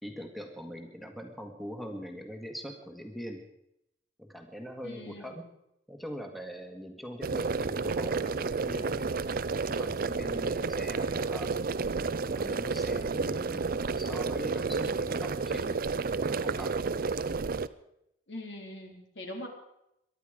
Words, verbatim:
trí tưởng tượng của mình thì nó vẫn phong phú hơn là những cái diễn xuất của diễn viên. Mình cảm thấy nó hơi hụt hẫng. Ừm. Nói chung là về nhìn chung chất lượng thì mình không có diễn viên sẽ phù hợp mình sẽ so với diễn xuất thì nó không bằng. Ừm, thì đúng rồi.